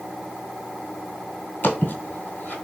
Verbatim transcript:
(no speech)